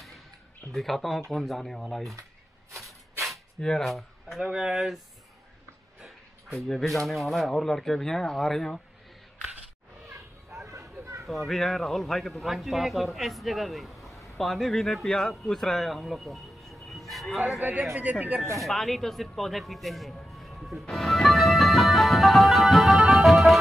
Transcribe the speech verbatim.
दिखाता हूँ कौन जाने वाला है। ये रहा। हेलो गाइस, तो ये भी जाने वाला है और लड़के भी हैं, आ रहे हैं। तो अभी है राहुल भाई की दुकान के पास और ऐसी जगह पे पानी भी नहीं पिया, पूछ रहा है हम लोग को। करता है। पानी तो सिर्फ पौधे पीते हैं।